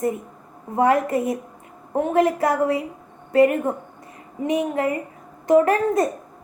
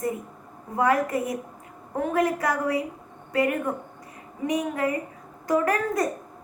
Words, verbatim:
சரி, வாழ்க்கையில் உங்களுக்காகவே பெருகும். நீங்கள் தொடர்ந்து